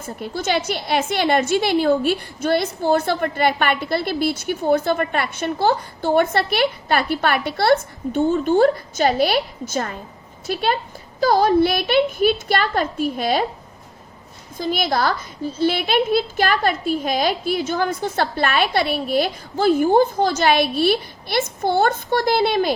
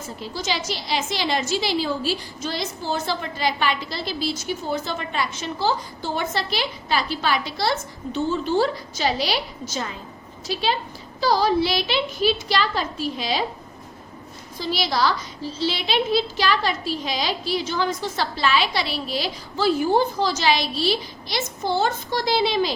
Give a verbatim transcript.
सके, कुछ ऐसी ऐसी एनर्जी देनी होगी जो इस फोर्स ऑफ अट्रैक्ट पार्टिकल के बीच की फोर्स ऑफ अट्रैक्शन को तोड़ सके ताकि पार्टिकल्स दूर दूर चले जाएं। ठीक है, तो लेटेंट हीट क्या करती है, सुनिएगा, लेटेंट हीट क्या करती है कि जो हम इसको सप्लाई करेंगे वो यूज हो जाएगी इस फोर्स को देने में।